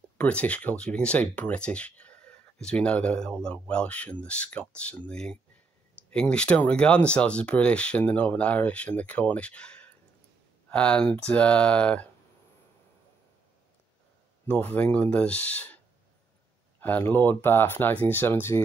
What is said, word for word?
British culture. We can say British because we know that all the Welsh and the Scots and the English don't regard themselves as British, and the Northern Irish and the Cornish. And uh, north of Englanders and Lord Bath, nineteen seventies.